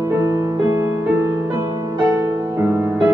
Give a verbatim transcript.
(no speech)